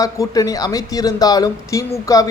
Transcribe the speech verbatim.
கூட்டணி அமைத்திருந்தாலும் திமுக